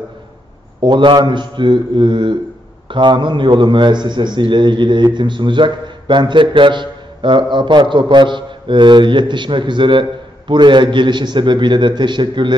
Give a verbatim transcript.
olağanüstü e, kanun yolu müessesesiyle ilgili eğitim sunacak. Ben tekrar e, apar topar e, yetişmek üzere buraya gelişi sebebiyle de teşekkürler.